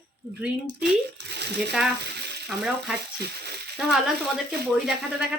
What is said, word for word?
Green tea, যেটা আমরাও খাচ্ছি। তো ভাবলাম তোমাদেরকে বই দেখাতে দেখাতে